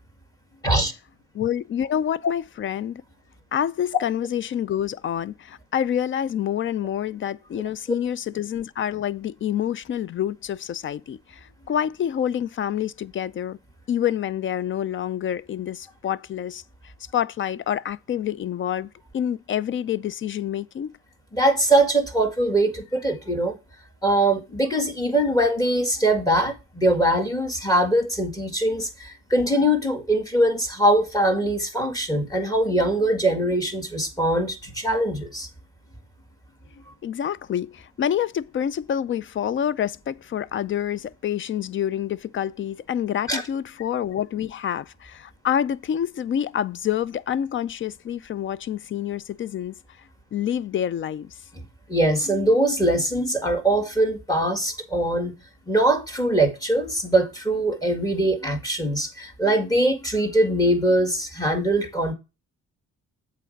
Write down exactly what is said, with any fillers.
Well, you know what, my friend? As this conversation goes on, I realize more and more that, you know, senior citizens are like the emotional roots of society, quietly holding families together even when they are no longer in the spotless spotlight or actively involved in everyday decision making. That's such a thoughtful way to put it, you know. Um, because even when they step back, their values, habits, and teachings continue to influence how families function and how younger generations respond to challenges. Exactly. Many of the principles we follow respect for others, patience during difficulties, and gratitude for what we have are the things that we observed unconsciously from watching senior citizens live their lives. Yes, and those lessons are often passed on not through lectures but through everyday actions, like they treated neighbors, handled con-